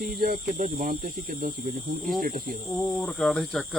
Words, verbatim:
ਸੀ ਜਾਂ ਕਿੱਦਾਂ ਜ਼ਬਾਨ ਤੇ ਸੀ, ਕਿੱਦਾਂ ਸੀਗਾ ਜੀ, ਹੁਣ ਕੀ ਸਟੇਟਸ ਸੀ ਇਹਦਾ? ਉਹ ਰਿਕਾਰਡ ਅਸੀਂ ਚੈੱਕ